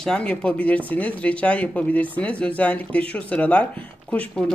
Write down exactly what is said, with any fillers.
işlem yapabilirsiniz, reçel yapabilirsiniz. Özellikle şu sıralar kuşburnu